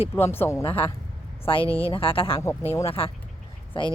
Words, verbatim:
สิบรวมส่งนะคะไซส์นี้นะคะกระถางหกนิ้วนะคะ